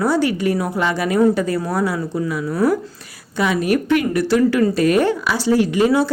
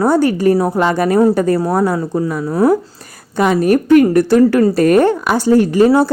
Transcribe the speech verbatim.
అది ఇడ్లీని ఒకలాగానే ఉంటుందేమో అని అనుకున్నాను. కానీ పిండుతుంటుంటే అసలు ఇడ్లీ నూక